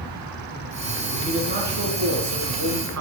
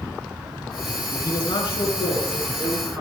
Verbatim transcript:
He is not sure